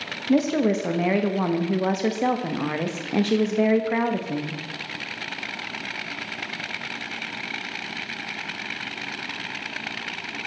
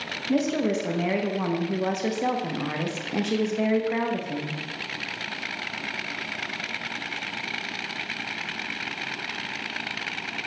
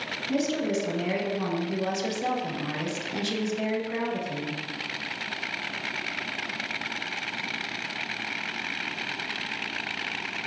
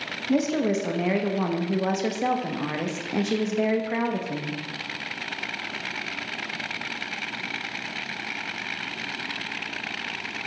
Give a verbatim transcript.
Mister Whistler married a woman who was herself an artist, and she was very proud of him.